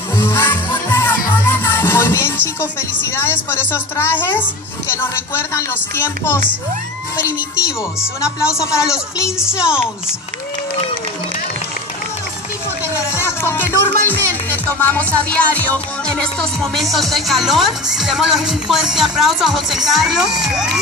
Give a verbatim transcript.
Muy bien, chicos, felicidades por esos trajes que nos recuerdan los tiempos primitivos. Un aplauso para los Flintstones. Que normalmente tomamos a diario en estos momentos de calor. Démosle un fuerte aplauso a José Carlos.